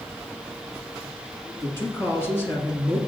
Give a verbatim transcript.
The two causes have been looked